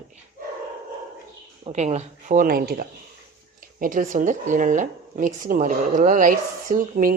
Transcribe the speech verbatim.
ஓகேங்களா. Four ninety தான். Materials வந்து லினனில் மிக்ஸ்டு மாதிரி வரும். இதெல்லாம் லைட் சில்க் மீன்